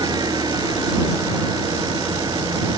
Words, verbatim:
(no speech)